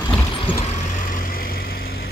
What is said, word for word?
(no speech)